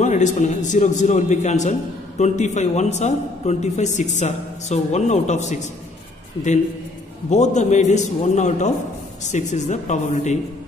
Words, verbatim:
reduce பண்ணுங்க. zero zero will be cancelled. twenty-five ones are twenty-five six are. So one out of six. Then both the made is one out of six is the probability.